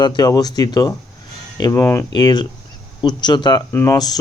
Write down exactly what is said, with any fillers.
অবস্থিত এবং এর উচ্চতা নশো